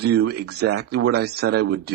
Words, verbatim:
do exactly what I said I would do.